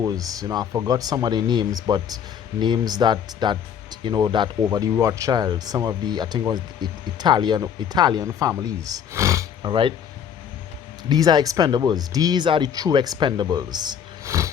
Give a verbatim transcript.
You know, I forgot some of the names, but names that that you know that over the Rothschild, some of the I think it was Italian Italian families. All right, these are expendables. These are the true expendables.